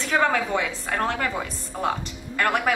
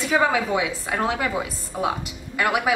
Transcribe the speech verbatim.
insecure about my voice. I don't like my voice a lot. I don't like my